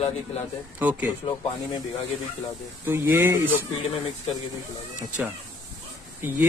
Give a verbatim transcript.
के खिलाते हैं। ओके। कुछ लोग पानी में भिगा के भी खिलाते हैं। तो ये फीड में मिक्स करके भी खिलाते हैं। अच्छा, ये